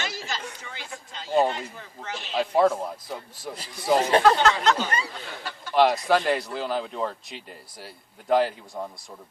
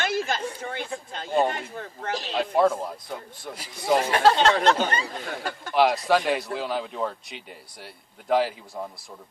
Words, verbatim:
Now you got stories to tell. You well, guys we, were brothers. I fart a lot, so so so. uh, Sundays, Leo and I would do our cheat days. Uh, the diet he was on was sort of